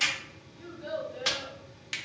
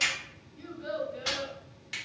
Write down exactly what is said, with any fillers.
You go, girl.